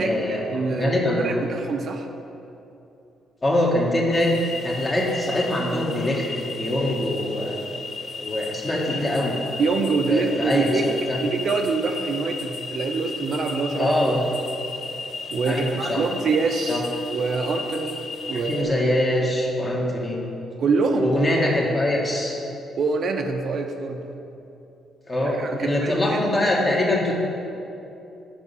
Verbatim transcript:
غالبا. المدرب بتاعهم صح؟ اه كان تين هاج. انا لعبت ساعتها عندهم ديليخت ديونج و... واسماء تقيله قوي. ديونج وديليخت. ايوه ديليخت دوت اللي راح يونايتد اللعيب اللي وسط الملعب اللي هو شعره. اه وعندهم زياش وانتوني وحكيم زياش وانتوني كلهم. ونانا كان في اياكس. ونانا كان في اياكس برضه. اه كان اللي طلعهم بقى تقريبا